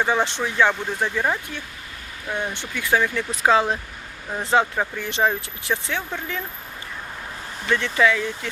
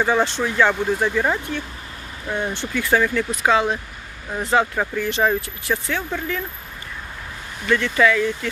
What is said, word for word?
Сказала, що я буду забирати їх, щоб їх самих не пускали. Завтра приїжджають часи в Берлін для дітей.